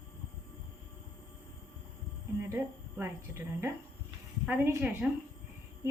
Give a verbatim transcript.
എന്നിട്ട് വരച്ചിട്ടിട്ടുണ്ട്. അതിനുശേഷം